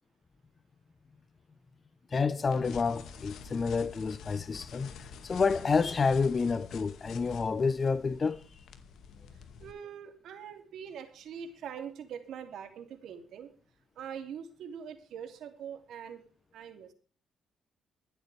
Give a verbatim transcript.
That sound above is similar to my system. So what else have you been up to? Any new hobbies you have picked up? Mm, I have been actually trying to get my back into painting. I used to do it years ago and I miss.